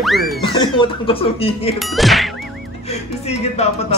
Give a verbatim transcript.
Kalimutan ko sumingit. Yung sigit dapat